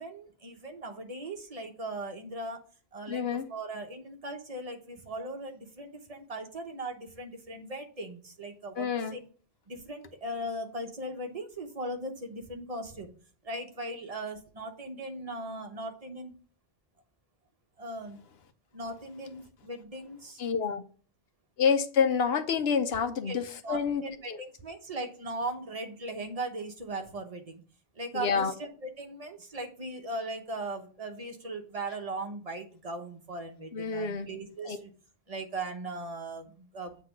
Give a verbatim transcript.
even even nowadays, like uh, in the uh, like Mm-hmm. for our Indian culture, like we follow a different different culture in our different different weddings, like uh, what to say, Mm. different uh, cultural weddings we follow the ch- different costume, right? While uh, north indian uh, north indian uh, north indian weddings. Yeah. Yes, the North Indians have the Yes, North different Indian weddings things. means like long red lehenga they used to wear for wedding. Like our Yeah. Western wedding means like we uh, like uh, uh, we used to wear a long white gown for a wedding, and Mm. places like an uh, uh,